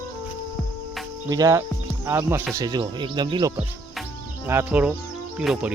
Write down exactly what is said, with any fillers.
બીજા આ મસ્ત છે, જો એકદમ લીલો કચ્છ, આ થોડો પીળો પડ્યો.